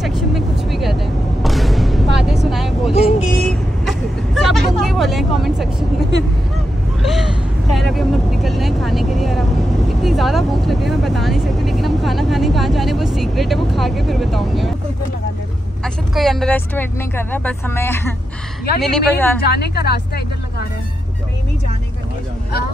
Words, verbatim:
Section में कुछ भी कहते हैं, बातें सुनाए बोले सब गूंगी बोले कमेंट सेक्शन में। खैर अभी हम लोग निकल रहे हैं खाने के लिए और हम इतनी ज़्यादा भूख लग रही है मैं बता नहीं सकती, लेकिन हम खाना खाने कहाँ जा रहे हैं वो सीक्रेट है, वो खा के फिर बताऊंगी मैं। कोई लगा दे अशद कोई अंडर एस्टिमेट नहीं कर रहा, बस हमें मिनी बाजार जाने का रास्ता इधर लगा रहे हैं, नहीं नहीं जाने का नहीं।